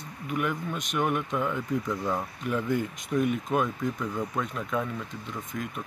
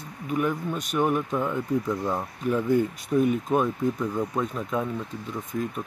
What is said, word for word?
δουλεύουμε σε όλα τα επίπεδα, δηλαδή στο υλικό επίπεδο που έχει να κάνει με την τροφή, το